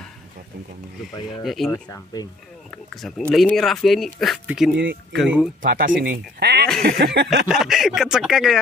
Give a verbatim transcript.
supaya ya, ini, ke samping ke samping. Lah ini Rafia ini uh, bikin ini ganggu ini, batas ini. Kecekek ya.